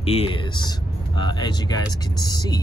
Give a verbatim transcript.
is. Uh, as you guys can see,